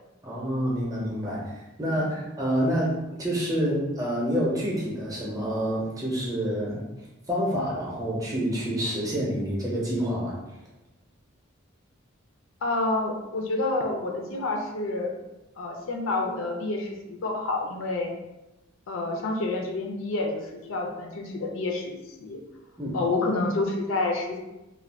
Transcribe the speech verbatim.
哦，明白明白。那呃，那就是呃，你有具体的什么就是方法，然后去去实现你你这个计划吗？呃，我觉得我的计划是，呃，先把我的毕业实习做好，因为，呃，商学院这边毕业就是需要一份正式的毕业实习，呃，嗯。我可能就是在实习。